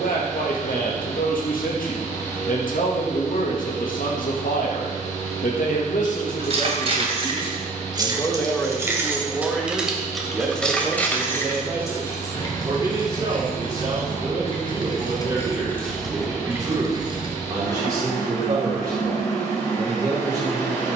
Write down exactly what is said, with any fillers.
that white man to those who sent you, and tell them the words of the sons of fire, that they have listened to the message of peace, and though they are a people of warriors, yet pay attention to their message. For it itself, it sounds good and beautiful in their ears, if it be true. Uh, she seemed recovered. And again, she